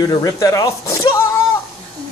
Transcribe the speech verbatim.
To rip that off.